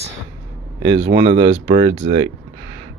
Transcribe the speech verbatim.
is one of those birds that